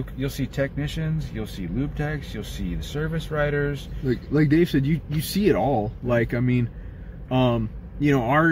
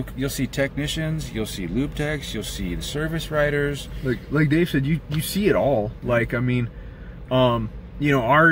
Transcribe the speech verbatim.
You'll see technicians, you'll see lube techs, you'll see the service writers. Like like Dave said, you you see it all. Like I mean, um, you know, our